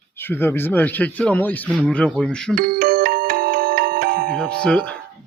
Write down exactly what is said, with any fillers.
Şu da bizim erkektir ama ismini Hürrem koymuşum. Çünkü hepsi